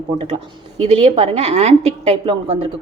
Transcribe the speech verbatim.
போட்டுக்கலாம். இதுலேயே பாருங்கள் ஆன்டிக் டைப்பில் உங்களுக்கு வந்திருக்கு.